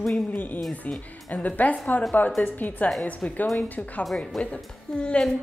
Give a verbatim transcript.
extremely easy. And the best part about this pizza is we're going to cover it with a plenty